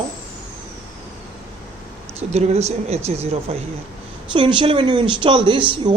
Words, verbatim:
So there will be the same H A zero five here. So initially when you install this, you